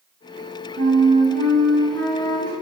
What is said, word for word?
(no speech)